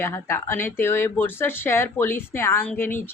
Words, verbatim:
હતા અને તેઓએ બોરસદ શહેર પોલીસને આ અંગેની